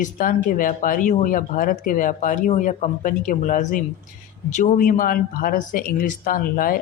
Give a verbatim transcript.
पाकिस्तान के व्यापारी हो या भारत के व्यापारी हो या कंपनी के मुलाजिम, जो भी माल भारत से इंग्लिस्तान लाए